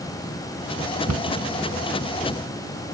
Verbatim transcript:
(no speech)